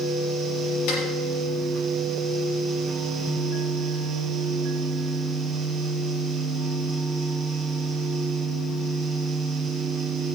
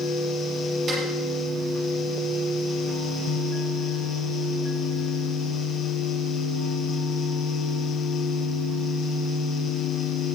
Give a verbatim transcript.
(no speech)